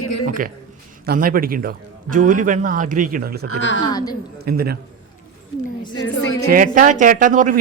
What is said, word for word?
Okay, നന്നായി പഠിക്കണ്ടോ? ജോലി വേണം ആഗ്രഹിക്കണ്ടോ നിങ്ങൾ സത്യത്തിൽ? എന്തിനാ ചേട്ടാ ചേട്ടാ എന്ന് പറഞ്ഞ്